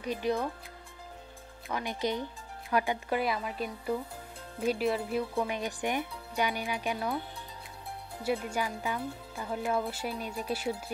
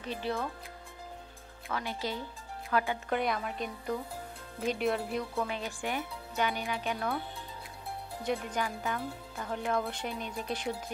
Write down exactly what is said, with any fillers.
Video অনেকেই হঠাৎ করে আমার কিন্তু ভিডিওর ভিউ কমে গেছে, জানি না কেন। যদি জানতাম তাহলে অবশ্যই নিজেকে শুধরে